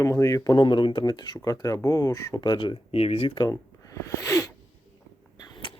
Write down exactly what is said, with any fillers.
Ви могли її по номеру в інтернеті шукати, або ж, опять же, є візитка.